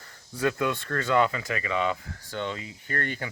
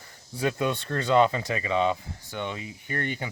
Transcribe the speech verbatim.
zip those screws off and take it off. So you, here you can